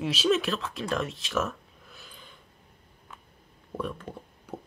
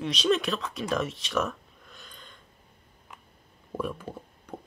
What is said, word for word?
유심히 계속 바뀐다 위치가. 뭐야 뭐가 뭐